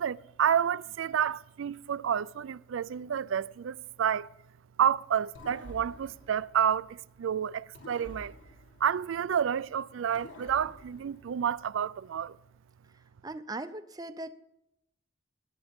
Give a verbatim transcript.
But I would say that street food also represents the restless side of us that want to step out, explore, experiment, and feel the rush of life without thinking too much about tomorrow. And I would say that